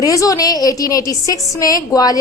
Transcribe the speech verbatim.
अंग्रेजों ने अठारह सौ छियासी में ग्वालियर